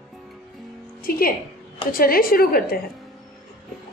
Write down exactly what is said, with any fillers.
ठीक है, तो चलिए शुरू करते हैं।